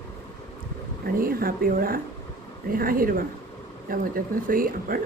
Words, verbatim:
आणि हा पिवळा आणि हा हिरवा, या मोत्यातनं सुई आपण